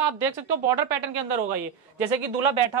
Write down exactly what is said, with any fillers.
आप देख सकते हो बॉर्डर पैटर्न के अंदर होगा ये, जैसे कि दूल्हा बैठा